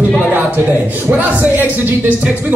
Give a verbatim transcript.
people of God today. When I say exegete this text, we